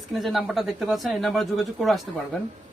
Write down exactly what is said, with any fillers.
স্ক্রিনে যে নাম্বারটা দেখতে পাচ্ছেন এই নাম্বারে যোগাযোগ করে আসতে পারবেন।